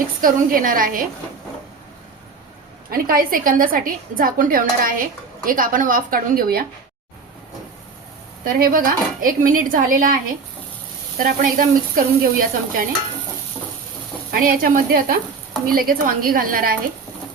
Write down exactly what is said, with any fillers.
Mix करून घेणार आहे आणि काही सेकंदासाठी झाकून ठेवणार आहे. एक आपण वाफ काढून घेऊया. तर हे बघा एक मिनिट झालेला आहे. तर आपण एकदा मिक्स करून घेऊया चमच्याने आणि याच्यामध्ये आता मी लगेच वांगी घालणार आहे.